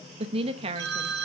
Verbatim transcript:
with Nina Carrington